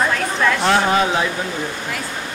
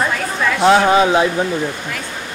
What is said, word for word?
हाँ हाँ लाइव बंद हो गया।